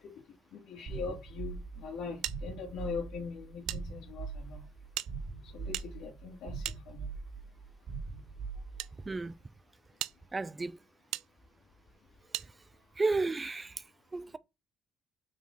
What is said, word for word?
maybe if he help you, na lie, they end up not helping me, making things worse and all. So basically, I think that's it for me. Hmm. That's deep.